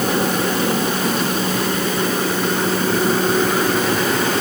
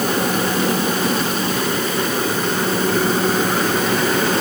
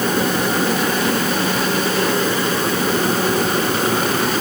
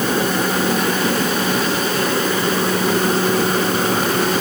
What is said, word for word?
(no speech)